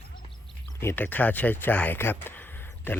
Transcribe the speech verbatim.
นี่แต่ค่าใช้จ่ายครับแต่